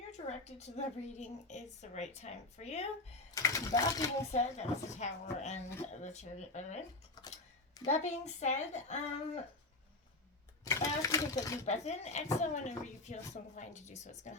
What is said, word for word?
you're directed to the reading, it's the right time for you. That being said, that was the Tower and the Chariot, by the way. That being said, um, I ask you to take that deep breath in, exhale whenever you feel so inclined to do so. It's going to